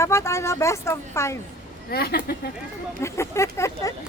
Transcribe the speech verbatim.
Dapat ano, best of five.